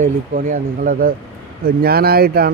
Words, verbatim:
heliconia നിങ്ങളത് ഞാനായിട്ടാണ്